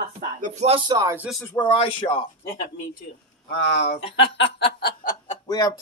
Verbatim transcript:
Plus size. The plus size. This is where I shop. Yeah, me too. Uh, we have